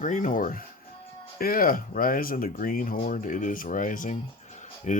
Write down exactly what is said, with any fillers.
Green Horde. Yeah, rising, the Green Horde. It is rising. It